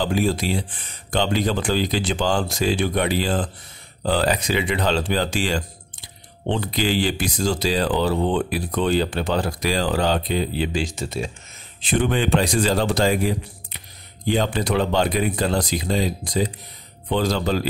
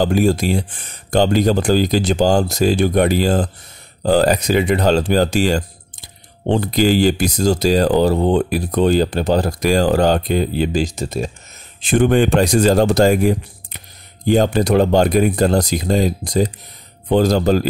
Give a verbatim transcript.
काबली होती हैं। काबली का मतलब ये कि जापान से जो गाड़ियाँ एक्सीडेंटेड हालत में आती हैं उनके ये पीसेस होते हैं और वो इनको ये अपने पास रखते हैं और आके ये बेच देते हैं। शुरू में प्राइसेस ज़्यादा बताएंगे, ये आपने थोड़ा बार्गेनिंग करना सीखना है इनसे। For example